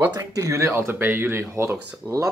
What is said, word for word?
Wat drinken jullie altijd bij jullie hotdogs?